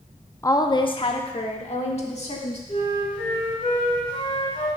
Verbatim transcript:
All this had occurred owing to the circumstances